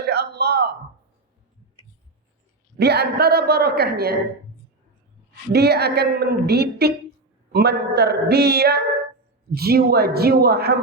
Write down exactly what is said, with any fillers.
oleh Allah. Di antara barokahnya, dia akan mendidik, menterbiah jiwa-jiwa hamba